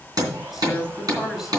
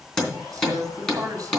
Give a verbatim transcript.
So, for cars,